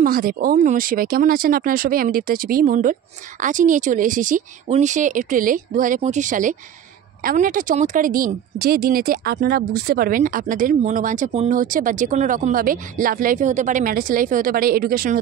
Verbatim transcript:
মহাদেব ওম নম শিবায়। কেমন আছেন আপনারা সবাই? আমি দীপ্তাজ বি মণ্ডল আজই নিয়ে চলে এসেছি উনিশে এপ্রিলে দু হাজার পঁচিশ সালে এমন একটা চমৎকারী দিন, যে দিনেতে আপনারা বুঝতে পারবেন আপনাদের মনোবাঞ্ছা পূর্ণ হচ্ছে, বা যে কোনো রকমভাবে লাভ লাইফে হতে পারে, ম্যারেজ লাইফে হতে পারে, এডুকেশন